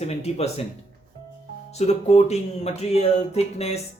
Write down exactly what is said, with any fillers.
seventy percent. So the coating material thickness